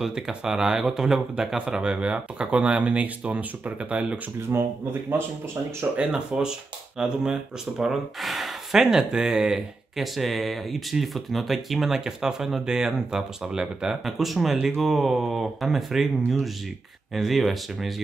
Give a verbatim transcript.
το δείτε καθαρά. Εγώ το βλέπω πεντακάθαρα βέβαια. Το κακό να μην έχει τον super κατάλληλο εξοπλισμό. Να δοκιμάσω μήπως ανοίξω ένα φως. Να δούμε προς το παρόν. Φαίνεται και σε υψηλή φωτεινότητα, κείμενα και αυτά φαίνονται άνετα όπως τα βλέπετε. Να ακούσουμε λίγο Time Frame Music με δύο ες εμ ες.